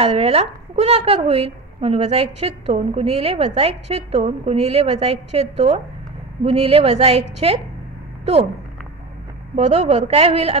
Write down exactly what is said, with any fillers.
चार वेळेला गुणाकार होईल म्हणून वजा एक छेद दोन गुणिले वजा एक छेद दोन गुणिले वजा एक छेद दोन गुणिले वजा एक छेद दोन बरोबर काय होईल